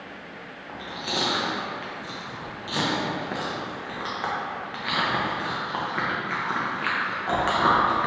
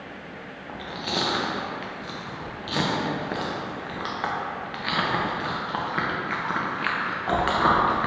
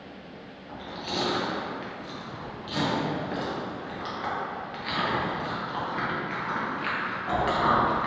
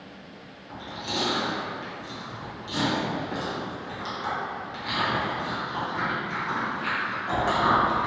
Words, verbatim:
(no speech)